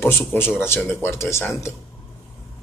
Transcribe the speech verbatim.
por su consagración de cuarto de santo.